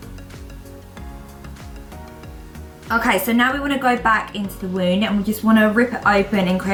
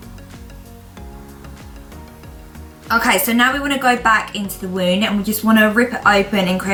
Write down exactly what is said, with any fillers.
Okay, so now we want to go back into the wound and we just want to rip it open and create